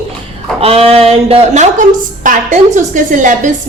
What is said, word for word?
And uh, now comes patterns उसके syllabus